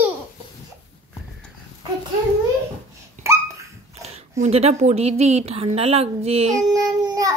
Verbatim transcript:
মুঞ্জাটা পরিয়ে দি, ঠান্ডা লাগছে।